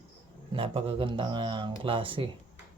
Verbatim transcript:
Napakaganda nga ang klase.